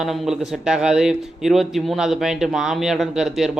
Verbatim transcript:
உங்களுக்கு செட் ஆகாது. இருபத்தி மூணாவது பாயிண்ட் மாமியாருடன் கருத்து ஏற்பாடு